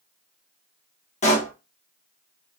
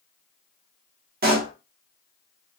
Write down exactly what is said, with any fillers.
(no speech)